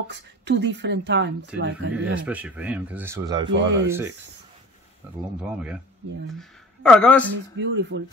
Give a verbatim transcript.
two different times. Two like different, a, yeah, yeah, especially for him, because this was oh five, oh six. Yes. That's a long time ago. Yeah. All right, guys. And it's beautiful.